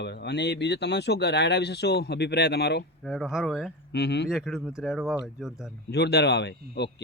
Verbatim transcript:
અને બીજો તમારે શું રાયડા વિશે શું અભિપ્રાય તમારો? રાયડો સારો હે, બીજા ખેડૂત મિત્ર રાયડો વાવે જોરદાર જોરદાર વાવે. ઓકે.